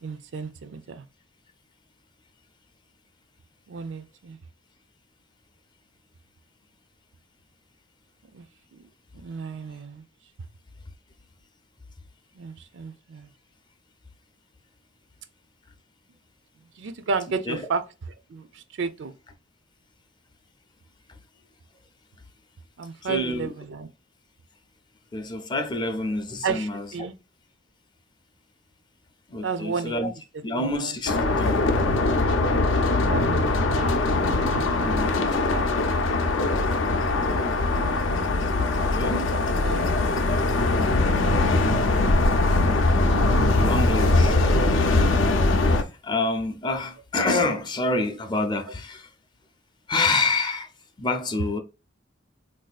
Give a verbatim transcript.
in centimeter. one eighty. nine inch. And center. You need to go and get your Yeah. facts straight up. I'm five So, eleven now. okay, so five eleven is the I same should as. be. That's Okay, so that one eighty you're almost centimeters. six feet tall. Okay, long Um, ah, sorry about that. Back to